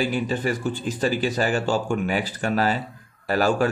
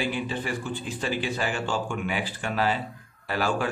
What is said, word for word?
interface कुछ इस तरीके से आएगा तो आपको नेक्स्ट करना है, अलाउ कर